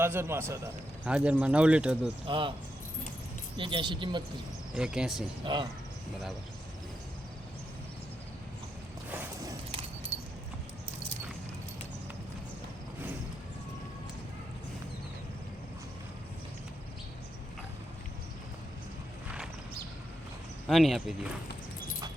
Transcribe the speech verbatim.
હાજરમાં સાદા હાજરમાં નવ લીટર દૂધ હા એક એંશી કિંમત એક એંશી હા બરાબર આની આપી દો